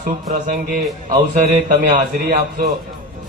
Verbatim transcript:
શુભ પ્રસંગે અવસરે તમે હાજરી આપશો